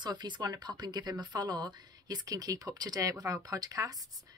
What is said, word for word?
So if you want to pop and give him a follow, you can keep up to date with our podcasts.